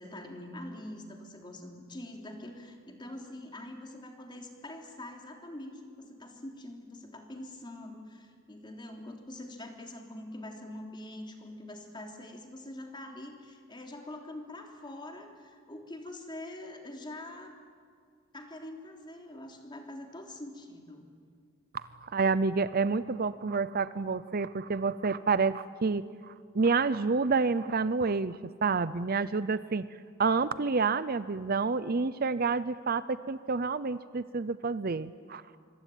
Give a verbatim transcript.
detalhe minimalista, você gosta disso, daquilo. Então, assim, aí você vai poder expressar exatamente o que você está sentindo, o que você está pensando, entendeu? Enquanto você estiver pensando como que vai ser um ambiente, como que vai ser, vai ser isso, você já está ali, é, já colocando para fora o que você já está querendo fazer. Eu acho que vai fazer todo sentido. Ai, amiga, é muito bom conversar com você, porque você parece que me ajuda a entrar no eixo, sabe? Me ajuda, assim, a ampliar minha visão e enxergar de fato aquilo que eu realmente preciso fazer.